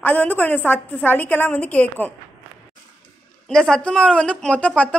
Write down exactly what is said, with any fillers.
அது வந்து கொஞ்சம் சத்து சளிக்கெல்லாம் வந்து கேட்கும். இந்த சத்து மாவு வந்து மொத்தம் பத்து